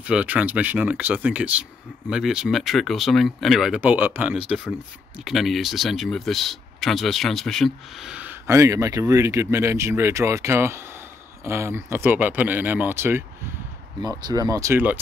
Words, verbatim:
uh, transmission on it because I think it's maybe it's metric or something. Anyway, the bolt-up pattern is different. You can only use this engine with this transverse transmission. I think it'd make a really good mid-engine rear drive car. Um, I thought about putting it in M R two, Mark two M R two, like